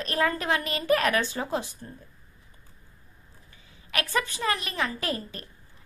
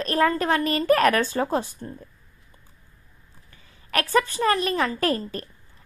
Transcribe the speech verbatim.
ఇలాంటివన్నీ ఏంటి ఎర్రర్స్లోకి వస్తుంది. ఎక్సెప్షన్ హ్యాండ్లింగ్ అంటే ఏంటి?